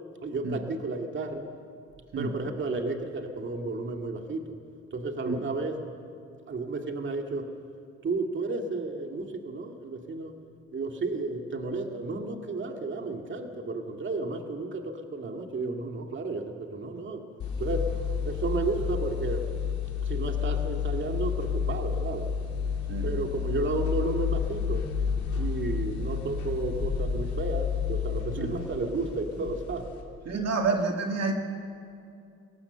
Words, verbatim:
Yo practico la guitarra, pero por ejemplo a la eléctrica le pongo un volumen muy bajito. Entonces alguna vez algún vecino me ha dicho, tú, tú eres el músico, ¿no? El vecino, digo, sí, ¿te molesta? No, no, que va, que va, me encanta, por el contrario, además tú nunca tocas por la noche. Digo, no, no, claro, yo pero no, no. Entonces, eso me gusta porque si no estás ensayando, preocupado, ¿sabes? Pero como yo lo hago un volumen bajito y no toco cosas muy feas, pues a los vecinos hasta les gusta y todo, ¿sabes? Sí, no, a ver, yo tenía